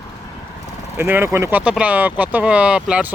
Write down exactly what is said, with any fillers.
ఎందుకంటే కొన్ని కొత్త ప్లా కొత్త ప్లాట్స్